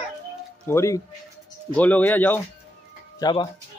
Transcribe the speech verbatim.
और ही गोल हो गया, जाओ चाबा।